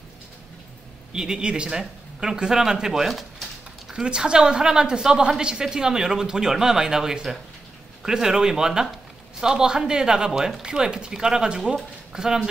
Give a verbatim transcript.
이, 이, 이해되시나요? 그럼 그 사람한테 뭐예요? 그 찾아온 사람한테 서버 한 대씩 세팅하면 여러분 돈이 얼마나 많이 나가겠어요? 그래서 여러분이 뭐 한다? 서버 한 대에다가 뭐예요? 퓨어 에프티피 깔아가지고 그 사람들